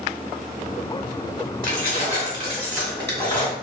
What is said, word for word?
(no speech)